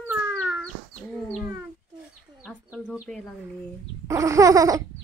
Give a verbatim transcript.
आजकाल झोप यायला लागली.